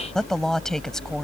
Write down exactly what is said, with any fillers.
Let the law take its course.